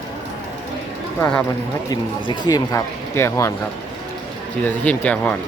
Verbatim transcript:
มาครับวันนี้มากินไอศครีมครับแก้ฮ้อนครับกินไอศครีมแก้ฮ้อน